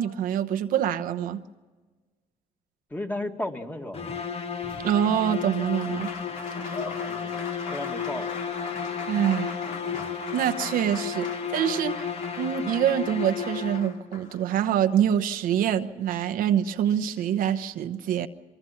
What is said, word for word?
你朋友不是不来了吗？不是，当时报名的时候。哦，懂了懂了。后来没报。唉，那确实，但是，嗯，一个人读博确实很孤独，还好你有实验来让你充实一下时间。